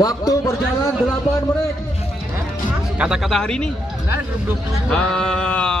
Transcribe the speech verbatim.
Waktu berjalan delapan menit. Kata-kata hari ini? Uh,